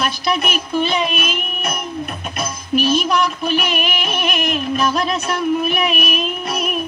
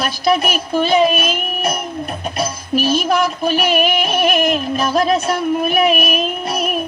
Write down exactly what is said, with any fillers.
అష్టదిక్కులై నీవాకులే నవరసములై